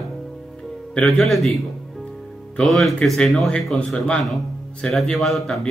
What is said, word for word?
Pero yo les digo, todo el que se enoje con su hermano será llevado también